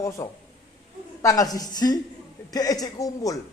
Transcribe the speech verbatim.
poso. Tanggal siji dia ejek kumpul.